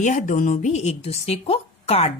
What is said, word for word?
यह दोनों भी एक दूसरे को काट